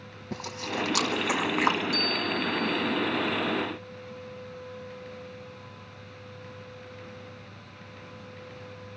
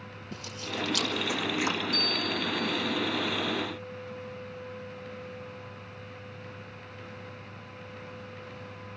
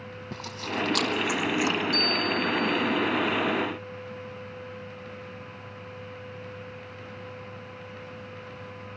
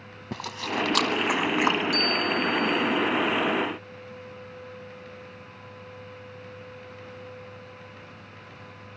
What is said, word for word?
(no speech)